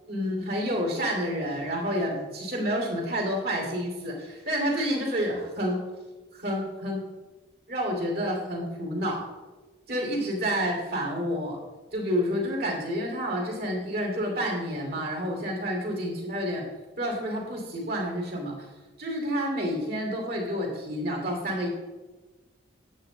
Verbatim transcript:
嗯，很友善的人，然后也其实没有什么太多坏心思，但是他最近就是很很很让我觉得很苦恼，就一直在烦我。就比如说，就是感觉，因为他好像之前一个人住了半年嘛，然后我现在突然住进去，他有点不知道是不是他不习惯还是什么，就是他每天都会给我提两到三个